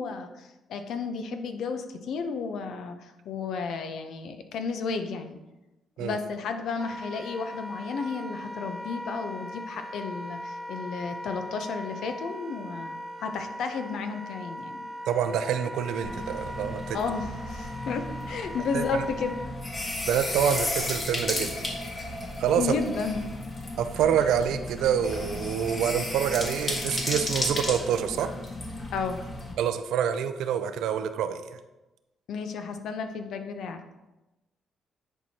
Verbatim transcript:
هو آآ كان بيحب يتجوّز كتير و ويعني كان مزواج يعني، بس إمم. لحد بقى ما هيلاقي واحدة معيّنة هي اللي هتربيه بقى وتجيب حق ال التلاتاشر اللي فاتوا وهتحتحد معاهم كمان يعني. طبعًا ده حلم كل بنت ده آه ت آه بالضبط كده. البنات طبعًا بتحب الفيلم ده جدًا. خلاص هاب جدًا. هاتفرّج عليه كده و وبعد ما اتفرّج عليه اس في اسمه زوجة تلاتاشر صح؟ آه. خلاص هاتفرّج عليه وكده وبعد كده هاقول لِك رأيي يعني. ماشي وهاستنى الfeedback بتاعك.